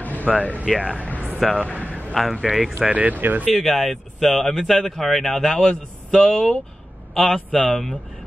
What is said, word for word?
But yeah, so I'm very excited. It was- Hey you guys, so I'm inside the car right now. That was so awesome.